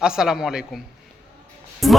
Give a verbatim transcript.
আসসালামু আলাইকুম।